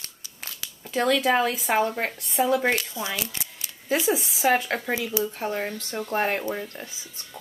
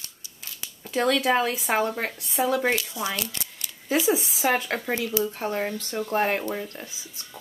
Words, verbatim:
Dilly Dally Celebrate, Celebrate Twine. This is such a pretty blue color. I'm so glad I ordered this. It's